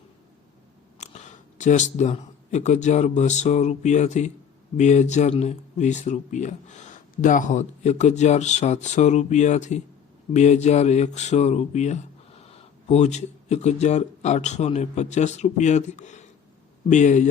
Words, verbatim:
જસદણ એક હજાર બસો રૂપિયાથી બે હજાર ને વીસ રૂપિયા, દાહોદ એક હજાર સાતસો રૂપિયાથી બે હજાર એકસો રૂપિયા, ભુજ એક હજાર આઠસો ને પચાસ રૂપિયાથી બે હજાર